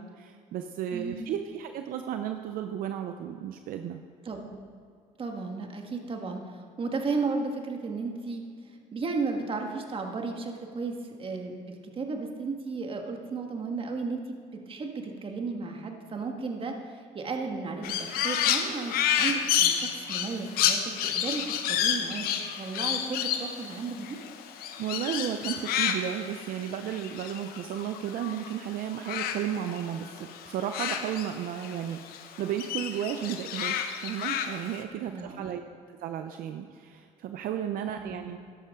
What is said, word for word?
بس اهم. في في حاجات غصب عننا بتفضل جوانا على طول مش بإيدنا. طبعًا، طبعًا، لأ أكيد طبعًا، ومتفهمة برضه فكرة إن أنتِ يعني ما بتعرفيش تعبّري بشكل كويس آآ بالكتابة، بس أنتِ آآ قُلتِ نقطة مهمة أوي، إن أنتِ بتحبي تتكلمي مع حد، فممكن ده يقلل من عليكِ الضغط. طيب هل عن عندِك يعني شخص مميز في حياتِك تقدري تتكلمي معاه تطلّعي كل الطاقة اللي عندِك دي؟ والله هو كان خطيبي يعني، بس يعني بعد ال بعد ما انفصلنا وكده ممكن حاليًا باحاول أتكلم مع ماما، بس بصراحة باحاول ما ما يعني ما أبيّنش كل اللي جوايا عشان ما اضايقهاش، فاهمة؟ يعني هي أكيد هتخاف إمم. عليّا وتزعل علشاني، فباحاول إن أنا يعني